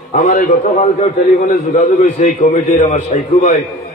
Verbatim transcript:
আমার গতকালকেও টেলিফোনে যোগাযোগ হয়েছে এই কমিটির আমার সাইকু ভাই